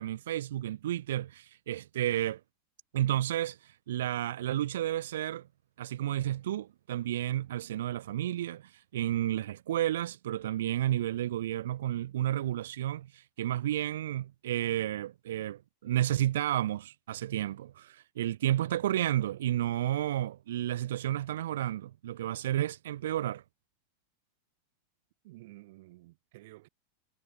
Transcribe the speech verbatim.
en Facebook, en Twitter. Este, entonces, la, la lucha debe ser, así como dices tú, también al seno de la familia, en las escuelas, pero también a nivel del gobierno con una regulación que más bien eh, eh, necesitábamos hace tiempo. El tiempo está corriendo y no, la situación no está mejorando. Lo que va a hacer es empeorar. Mm, creo que